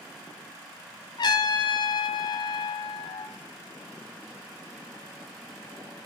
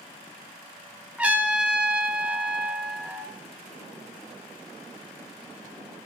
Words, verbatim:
(no speech)